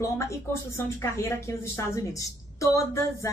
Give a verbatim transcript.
diploma e construção de carreira aqui nos Estados Unidos. Todas as